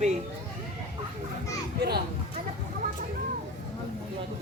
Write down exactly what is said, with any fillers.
Pira.